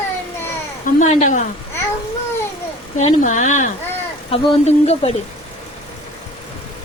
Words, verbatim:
அம்மாண்டவா வேணுமா? அப்ப வந்து இங்க படு.